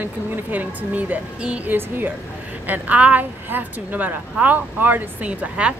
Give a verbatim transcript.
and communicating to me that he is here. And I have to, no matter how hard it seems, I have